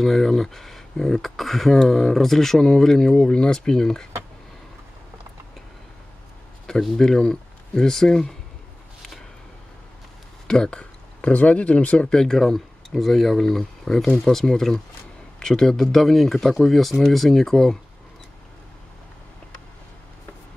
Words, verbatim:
наверное, к разрешенному времени ловли на спиннинг. Так, берем весы. Так, производителем сорок пять грамм заявлено, поэтому посмотрим. Что-то я давненько такой вес на весы не клал.